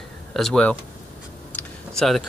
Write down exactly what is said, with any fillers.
as well. So the